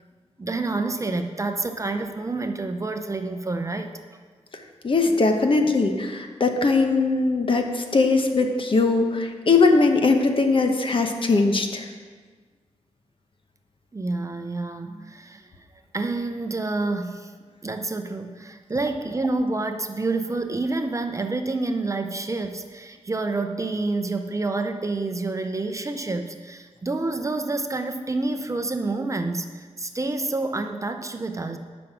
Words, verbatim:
Then honestly, like that's the kind of moment uh, worth living for, right? Yes, definitely. That kind that stays with you even when everything else has changed. Yeah, yeah. And uh, that's so true. Like, you know what's beautiful? Even when everything in life shifts, your routines, your priorities, your relationships, those, those, those kind of tiny frozen moments stay so untouched with us.